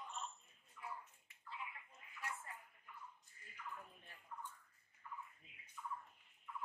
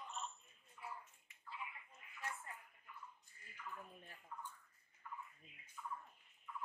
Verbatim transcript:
Essa é a